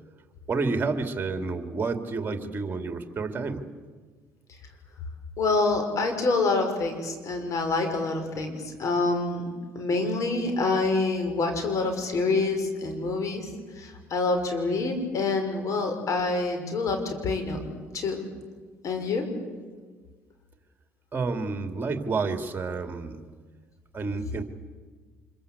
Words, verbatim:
What are your hobbies and what do you like to do on your spare time? Well, I do a lot of things and I like a lot of things. Um, mainly, I watch a lot of series and movies. I love to read, and well, I do love to paint uh, too. And you? Um, likewise, um, in, in